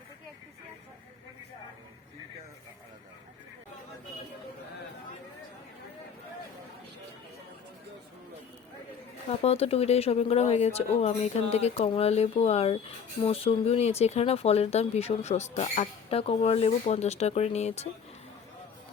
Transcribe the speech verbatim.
এটা কি এক পিসি আছে? তিনটা আলাদা। আপাতত টুকিটাকি শপিং করা হয়ে গেছে। ও আমি এখান থেকে কমলা লেবু আর মৌসুম্বিও নিয়েছি। এখানে না ফলের দাম ভীষণ সস্তা, আটটা কমলা লেবু পঞ্চাশ টাকা করে নিয়েছে।